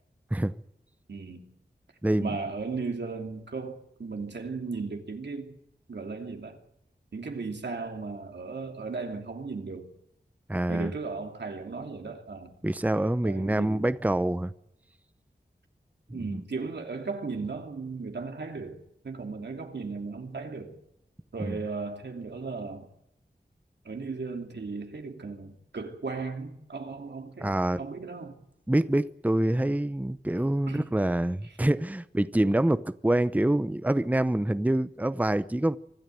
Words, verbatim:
Ừ. Mà Đây. ở New Zealand có mình sẽ nhìn được những cái gọi là gì ta, những cái vì sao mà ở ở đây mình không nhìn được. Như đợt À, trước ông thầy ông nói vậy đó à, vì sao ở miền bạn Nam bán nhìn cầu hả? ừ, kiểu là ở góc nhìn đó người ta mới thấy được, nên còn mình ở góc nhìn này mình không thấy được. Ừ. Rồi ờ, thêm nữa là ở New Zealand thì thấy được ờ, cực quang, ông ông ông cái À, ông biết cái đó không? biết biết tôi thấy kiểu rất là bị chìm đắm vào cực quan, kiểu ở Việt Nam mình hình như ở vài chỉ có